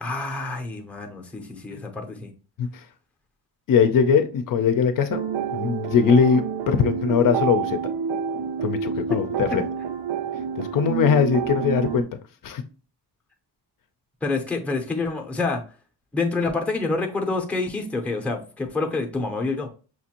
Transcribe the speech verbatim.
Ay, mano, sí, sí, sí, esa parte sí. Y ahí llegué, y cuando llegué a la casa, llegué y le di prácticamente un abrazo a la buceta. Pues me choqué con la buceta de frente. Entonces, ¿cómo me vas a decir que no se va a dar cuenta? Pero es que, pero es que yo, no- o sea, dentro de la parte que yo no recuerdo vos qué dijiste, ok, o sea, ¿qué fue lo que tu mamá vio?